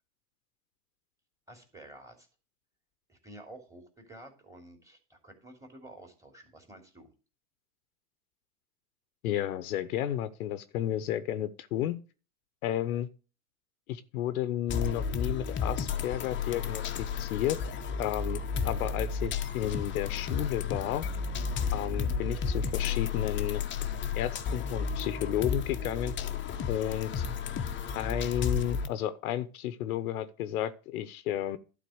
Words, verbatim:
Asperger hast. Ich bin ja auch hochbegabt und da könnten wir uns mal drüber austauschen. Was meinst du? Ja, sehr gern, Martin. Das können wir sehr gerne tun. Ähm, Ich wurde noch nie mit Asperger diagnostiziert, ähm, aber als ich in der Schule war, ähm, bin ich zu verschiedenen Ärzten und Psychologen gegangen und ein, also ein Psychologe hat gesagt, ich, ähm,